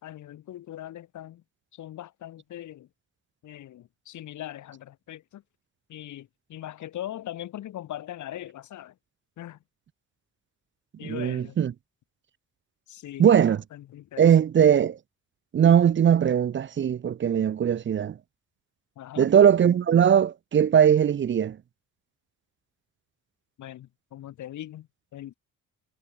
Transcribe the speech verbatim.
a nivel cultural están, son bastante eh, similares al respecto. Y, y más que todo, también porque comparten arepa, ¿sabes? Y bueno, Ujú. sí, Bueno, bastante interesante. este, una última pregunta, sí, porque me dio curiosidad. De Ajá. todo lo que hemos hablado, ¿qué país elegiría? Bueno, como te dije, el